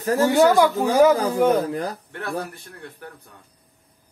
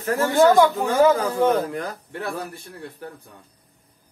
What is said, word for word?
Kuyruğa bak kuyruğa kuyruğa. Birazdan dişini gösteririm sana.